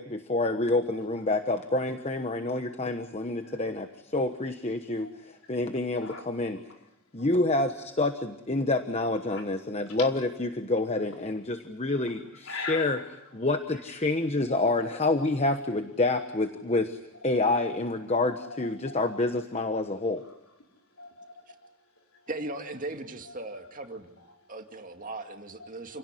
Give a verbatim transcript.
Before I reopen the room back up, Brian Kramer, I know your time is limited today, and I so appreciate you being, being able to come in. You have such an in-depth knowledge on this, and I'd love it if you could go ahead and, and just really share what the changes are and how we have to adapt with, with A I in regards to just our business model as a whole. Yeah, you know, and David just uh, covered uh, you know, a lot, and there's, there's so